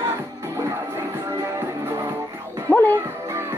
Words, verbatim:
Boleh.